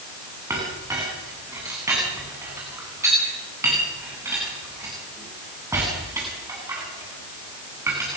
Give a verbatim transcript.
(no speech)